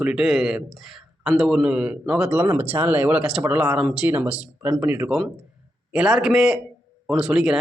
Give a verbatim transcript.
சொல்லிட்டு அந்த ஒன்று நோக்கத்தில் நம்ம சேனலை எவ்வளோ கஷ்டப்பட்டாலும் ஆரம்பித்து நம்ம ரன் பண்ணிகிட்ருக்கோம். எல்லாருக்குமே ஒன்று சொல்லிக்கிறேன்,